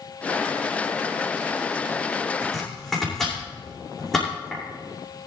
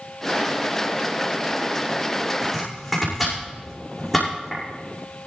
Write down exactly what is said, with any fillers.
(no speech)